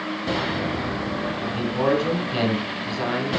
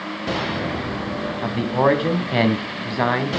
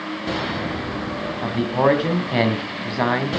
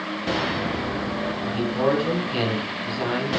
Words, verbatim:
of the origin and design